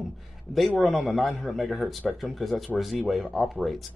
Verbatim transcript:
They run on the nine hundred megahertz spectrum because that's where Z-Wave operates.